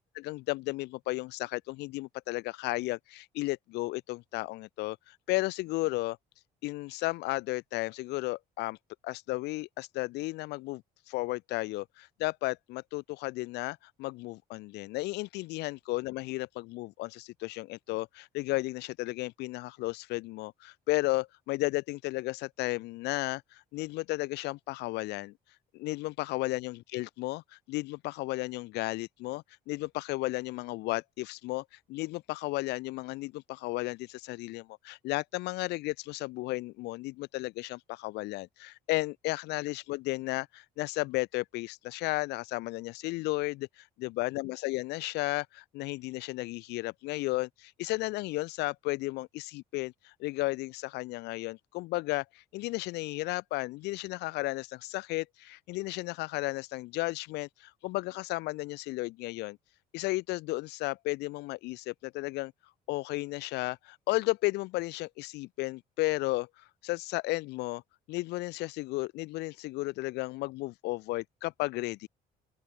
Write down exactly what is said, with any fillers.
talagang damdamin mo pa yung sakit kung hindi mo pa talaga kayang i-let go itong taong ito. Pero siguro, in some other time, siguro, um, p- as the way as the day na mag-move forward tayo, dapat matuto ka din na mag-move on din. Naiintindihan ko na mahirap mag-move on sa sitwasyong ito regarding na siya talaga yung pinaka-close friend mo. Pero may dadating talaga sa time na need mo talaga siyang pakawalan. Need mo pakawalan yung guilt mo, need mo pakawalan yung galit mo, need mo pakawalan yung mga what ifs mo, need mo pakawalan yung mga need mo pakawalan din sa sarili mo. Lahat ng mga regrets mo sa buhay mo, need mo talaga siyang pakawalan. And i-acknowledge mo din na nasa better pace na siya, nakasama na niya si Lord, 'di ba, na masaya na siya, na hindi na siya naghihirap ngayon. Isa na lang 'yon sa puwede mong isipin regarding sa kanya ngayon. Kumbaga, hindi na siya nahihirapan, hindi na siya nakakaranas ng sakit, hindi na siya nakakaranas ng judgment, kumbaga kasama na niya si Lord ngayon. Isa ito doon sa puwede mong maisip na talagang okey na siya, although puwede mo pa rin siyang isipin, pero sa sa end mo, need mo rin siya siguro need mo rin siguro talagang mag-move forward kapag ready.